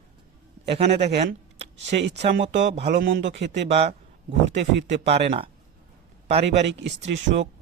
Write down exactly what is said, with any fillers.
এখানে দেখেন সে ইচ্ছামতো ভালো মন্দ খেতে বা ঘুরতে ফিরতে পারে না। পারিবারিক স্ত্রীর সুখ